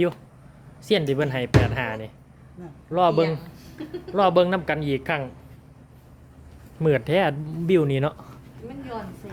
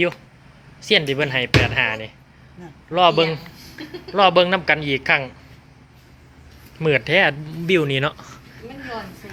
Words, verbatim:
อยู่เสี้ยนที่เพิ่นให้แปดห้านี่รอเบิ่งรอเบิ่งน้ำกันอีกครั้งมืดแท้บิวนี่เนาะ